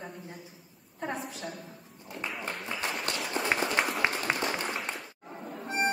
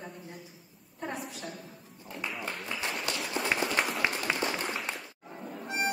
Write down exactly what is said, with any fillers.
gabinetu. Teraz przerwa.